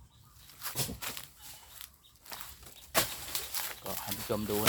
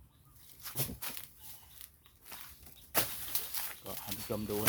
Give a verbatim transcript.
ก็ให้ผู้ชมดู